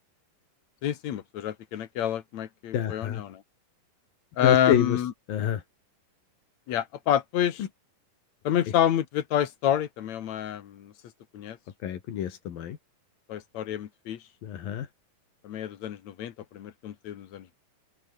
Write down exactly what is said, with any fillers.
Sim, sim, uma pessoa já fica naquela como é que foi ou Aham. não, né? Mas sim, mas Ahm, aham. yeah. Opa, depois também Sim. gostava muito de ver Toy Story, também é uma. Não sei se tu conheces. Ok, conheço também. Toy Story é muito fixe. Aham. Também é dos anos noventa, o primeiro filme saiu nos anos.